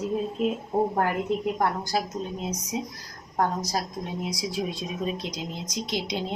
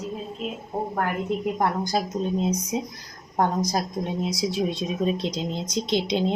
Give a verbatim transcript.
আজকে ও বাড়ি থেকে পালং শাক তুলে নিয়ে এসছে পালং শাক তুলে নিয়ে এসে ঝুড়ি ঝুড়ি করে কেটে নিয়েছি কেটে নিয়ে